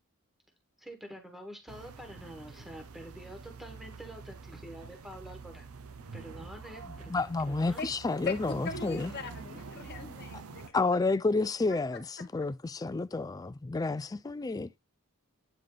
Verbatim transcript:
Sí, pero no me ha gustado para nada. O sea, perdió totalmente la autenticidad de Pablo Alborán. Perdón, ¿eh? Va- Perdón, vamos a perdón. Ay, se escucharlo, no, escucha está muy bien. raro, realmente. Ahora hay curiosidad, se puede escucharlo todo. Gracias, Monique.